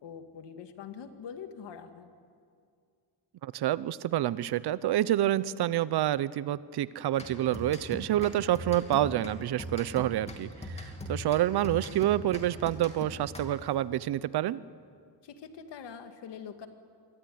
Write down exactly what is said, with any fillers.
ও পরিবেশ বান্ধব বলে ধরা হয়। আচ্ছা, বুঝতে পারলাম বিষয়টা। তো এই যে ধরেন স্থানীয় বা রীতিভিত্তিক খাবার যেগুলো রয়েছে, সেগুলো তো সবসময় পাওয়া যায় না, বিশেষ করে শহরে আরকি। তো শহরের মানুষ কিভাবে পরিবেশ বান্ধব ও স্বাস্থ্যকর খাবার বেছে নিতে পারেন? সেক্ষেত্রে তারা আসলে লোকাল